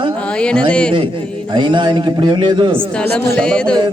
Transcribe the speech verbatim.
ఆయనదే, అయినా ఆయనకి ఇప్పుడు ఏం లేదు, స్థలము లేదు.